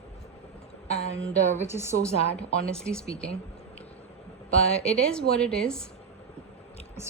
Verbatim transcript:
and uh, which is so sad, honestly speaking, but it is what it is.